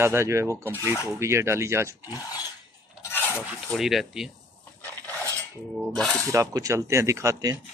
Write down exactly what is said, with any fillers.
ज़्यादा जो है वो कंप्लीट हो गई है, डाली जा चुकी है, बाकी थोड़ी रहती है। तो बाकी फिर आपको चलते हैं, दिखाते हैं।